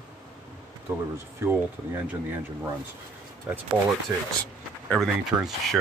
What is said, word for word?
delivers fuel to the engine, the engine runs. That's all it takes. Everything turns to shit.